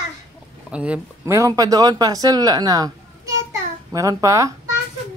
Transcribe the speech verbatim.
Meron pa doon, parcel, wala na. Dito. Meron pa?